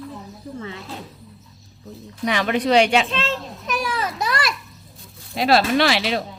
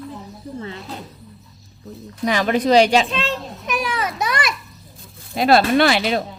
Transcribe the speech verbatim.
หนาบ่ได้ช่วยจ้ะให้หลอดด้วยให้หลอดมันหน่อยได้ดู